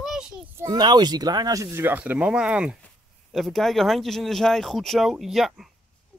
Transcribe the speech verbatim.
is hij klaar. Nou is hij klaar. Nou zitten ze weer achter de mama aan. Even kijken, handjes in de zij. Goed zo. Ja.